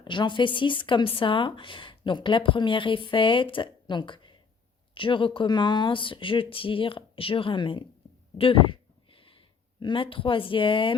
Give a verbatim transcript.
J'en fais six comme ça. Donc la première est faite. Donc je recommence, je tire, je ramène. deux. Ma troisième.